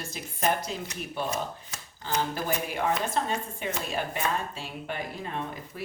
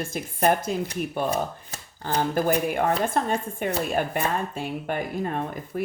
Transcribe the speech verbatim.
just accepting people um, the way they are. That's not necessarily a bad thing, but, you know, if we